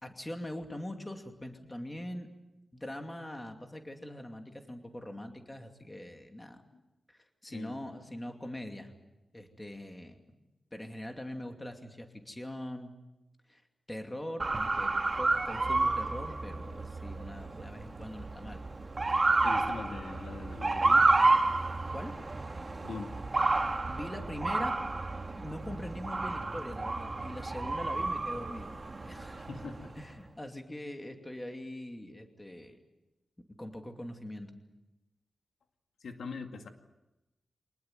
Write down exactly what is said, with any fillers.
Acción me gusta mucho, suspenso también. Drama, pasa que a veces las dramáticas son un poco románticas, así que nada. Si no, si no comedia. Este, pero en general también me gusta la ciencia ficción, terror, aunque poco consumo terror, pero sí, una, una vez en cuando no está mal. ¿Te viste las de la de la ¿Cuál? Con Vi la primera, no comprendí muy bien la historia, la verdad. Y la segunda la vi y me quedé dormido. Así que estoy ahí, este, con poco conocimiento. sí está medio pesado.